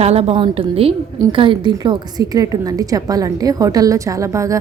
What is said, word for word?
చాలా బాగుంటుంది. ఇంకా దీంట్లో ఒక సీక్రెట్ ఉందండి చెప్పాలంటే. హోటల్లో చాలా బాగా